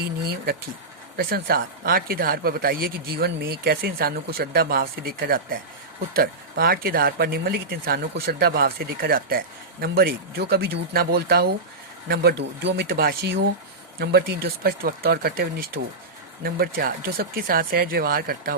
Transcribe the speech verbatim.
नींव रखी। प्रश्न सात, पाठ के आधार पर बताइए कि जीवन में कैसे इंसानों को श्रद्धा भाव से देखा जाता है। उत्तर, पाठ के आधार पर निम्नलिखित इंसानों को श्रद्धा भाव से देखा जाता है। नंबर एक, जो कभी झूठ ना बोलता हो। नंबर दो, जो मितभाषी हो। नंबर तीन, जो स्पष्ट वक्ता और कर्तव्यनिष्ठ हो। नंबर चार, जो सबके साथ सहज व्यवहार करता हो।